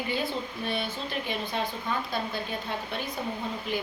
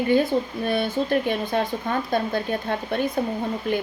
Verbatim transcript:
गृह सूत्र के अनुसार सुखांत कर्म करके अर्थात परिसमूहन उपलेप